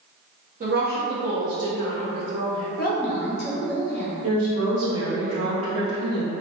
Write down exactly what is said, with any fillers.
The rush of the bulls did not overthrow him. From night till morning, there's Rosemary dropped her pew.